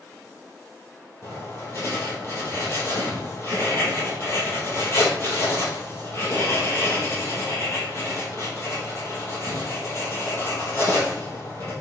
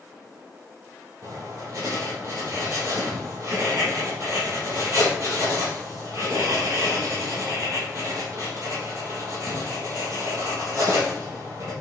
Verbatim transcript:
(no speech)